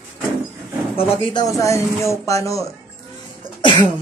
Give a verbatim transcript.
Papakita ko sa inyo paano